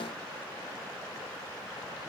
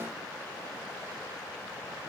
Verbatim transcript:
(no speech)